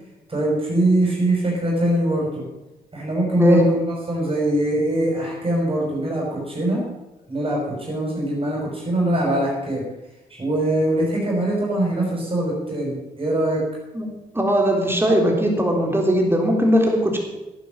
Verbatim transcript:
طيب في في فكرة تاني برضو، احنا ممكن برضو ايه. ننظم زي ايه احكام، برضو نلعب كوتشينة. نلعب كوتشينة مثلا، نجيب معانا كوتشينة ونلعب على احكام، و- واللي يتحكم عليه طبعا هينافس السبب التاني. ايه رأيك؟ اه ده في الشايب اكيد طبعا، ممتازه جدا. ممكن ندخل الكوتش